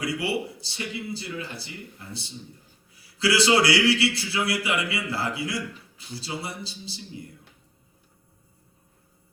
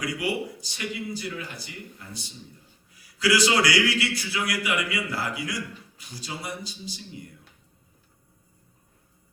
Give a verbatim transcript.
그리고 책임질을 하지 않습니다. 그래서 레위기 규정에 따르면 나귀는 부정한 짐승이에요.